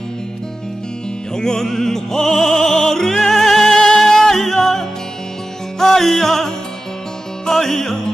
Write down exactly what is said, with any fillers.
영원하리 아야 아야 아야